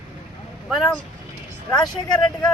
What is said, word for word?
మనం రాజశేఖర్ రెడ్డి గారు